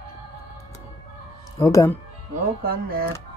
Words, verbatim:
Ổ cơm. Ổ cơm nè.